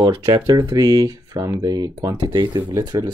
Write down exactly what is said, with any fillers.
For chapter three from the quantitative literal